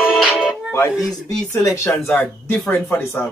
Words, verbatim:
Why these beat selections are different for the song.